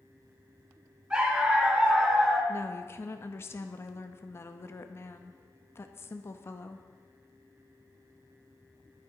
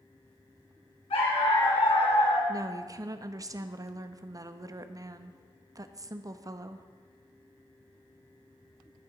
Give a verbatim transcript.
No, you cannot understand what I learned from that illiterate man, that simple fellow.